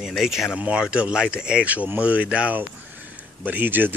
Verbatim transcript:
And they kind of marked up like the actual mud dog, but he just